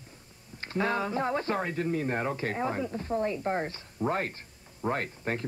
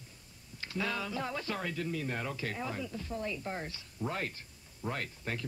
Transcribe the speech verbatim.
No, um, no, I wasn't. Sorry, didn't mean that. Okay, it fine. It wasn't the full eight bars. Right, right. Thank you.